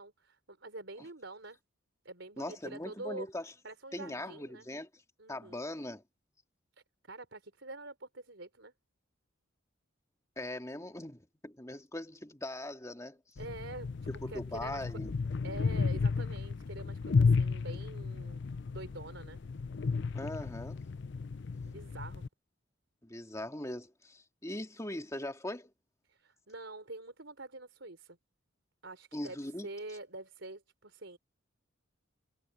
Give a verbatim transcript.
Mas é bem lindão, né? É bem bonito. Nossa, é muito todo... bonito. Acho que um tem jardim, árvore né? dentro, uhum. cabana. Cara, pra que que fizeram o aeroporto desse jeito, né? É mesmo, é a mesma coisa do tipo da Ásia, né? É. Tipo quer, Dubai. Querer umas... É, exatamente. Querer umas coisas assim, bem doidona, né? Aham. Uhum. Bizarro. Bizarro mesmo. E Suíça, já foi? Não, tenho muita vontade de ir na Suíça. Acho que em deve Zurique? ser, deve ser, tipo assim,